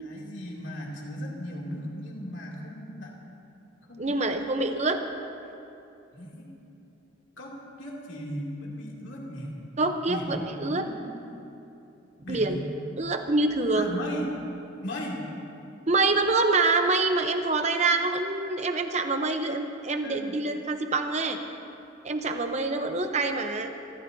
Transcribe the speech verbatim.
cái gì mà chứa rất nhiều nước nhưng mà không đậm, không Nhưng mà lại không bị ướt. Ê, cốc kiếc thì vẫn bị ướt nhỉ. Cốc kiếc vẫn bị Biển, ướt. Biển biển, ướt như à thường. mây, mây. Mây vẫn ướt mà, mây mà em thò tay ra nó vẫn, em em chạm vào mây, em đi, đi lên Phan Xipang ấy, em chạm vào mây nó vẫn ướt tay mà.